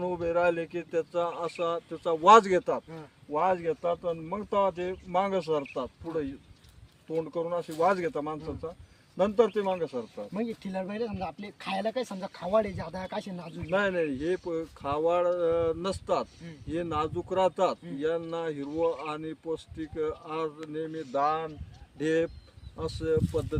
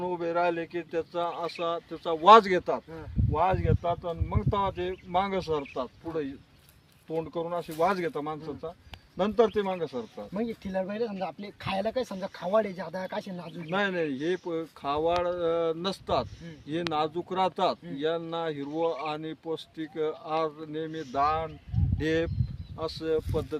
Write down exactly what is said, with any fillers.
उभे राहिले की त्याचा असा त्याचा वाज घेतात वाज घेतात आणि मग तेव्हा ते मागं सरतात पुढे तोंड करून अशी वाज घेतात माणसाचा नंतर ते मागं सरतात. म्हणजे खिलार बैल समजा आपले खायला काय समजा खावाड आहे ज्यादा काय नाजूक नाही नाही हे खावाड नसतात हे नाजूक राहतात. यांना हिरवं आणि पौष्टिक आज नेहमी दाण ढेप असं पद्धत